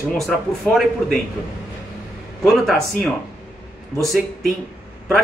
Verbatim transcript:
Vou mostrar por fora e por dentro. Quando tá assim, ó, você tem